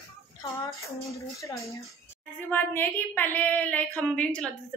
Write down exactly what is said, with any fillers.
था शू जरूर चलानी है। ऐसी बात नहीं है कि पहले लाइक हम भी नहीं चलाते थे